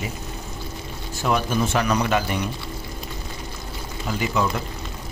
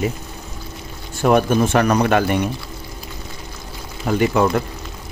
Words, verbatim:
स्वाद के अनुसार नमक डाल देंगे, हल्दी पाउडर,